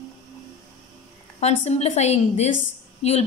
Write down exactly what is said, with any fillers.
On simplifying this, you will